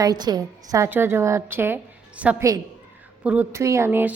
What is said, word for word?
થાય છે. સાચો જવાબ છે સફેદ. પૃથ્વી અને